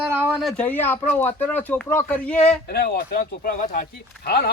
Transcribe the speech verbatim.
આવવાને જઈએ આપણે ઓતરો ચોપડો કરીએ. અરે ઓતરો ચોપડા વાત સાચી. હાલ